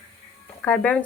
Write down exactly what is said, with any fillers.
Kalbim